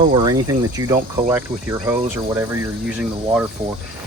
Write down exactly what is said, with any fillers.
or anything that you don't collect with your hose or whatever you're using the water for,